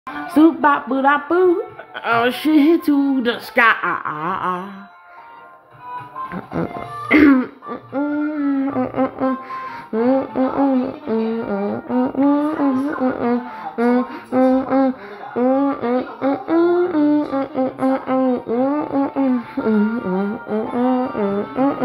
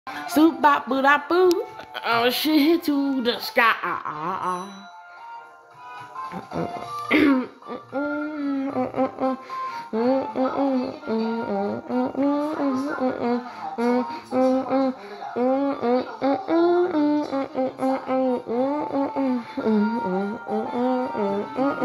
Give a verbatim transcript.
Soup bop boo da boo. Oh shit to the sky.